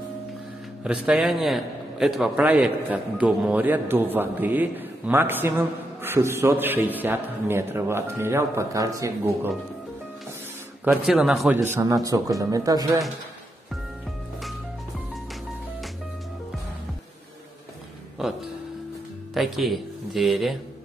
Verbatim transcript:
Расстояние этого проекта до моря, до воды максимум шестьсот шестьдесят метров. Отмерял по карте Google. Квартира находится на цокольном этаже. Вот такие двери.